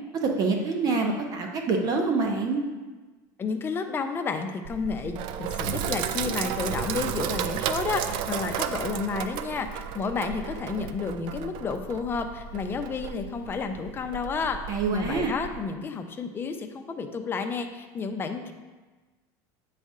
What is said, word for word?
Nó thực hiện như thế nào và có tạo khác biệt lớn không bạn? Ở những cái lớp đông đó bạn thì công nghệ mình sẽ giúp là chia bài tự động đi dựa vào điểm số đó hoặc là tốc độ làm bài đó nha. Mỗi bạn thì có thể nhận được những cái mức độ phù hợp mà giáo viên thì không phải làm thủ công đâu á. Hay Nhờ quá. vậy đó, những cái học sinh yếu sẽ không có bị tụt lại nè. Những bạn